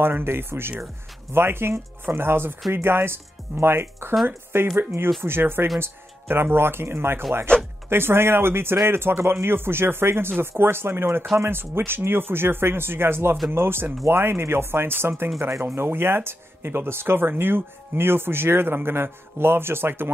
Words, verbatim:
modern day fougere. Viking from the House of Creed, guys, my current favorite Neo Fougere fragrance that I'm rocking in my collection. Thanks for hanging out with me today to talk about Neo Fougere fragrances. Of course, let me know in the comments which Neo Fougere fragrances you guys love the most and why. Maybe I'll find something that I don't know yet. Maybe I'll discover a new Neo Fougere that I'm gonna love, just like the one